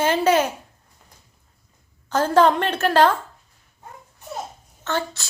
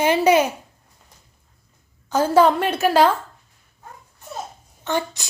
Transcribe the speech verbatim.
വേണ്ടേ? അതെന്താ അമ്മ എടുക്കണ്ട? അച്ഛ